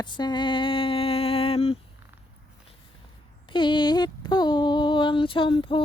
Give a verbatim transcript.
แซมพิษพวงชมพู